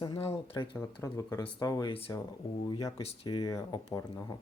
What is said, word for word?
сигналу третій електрод використовується у якості опорного.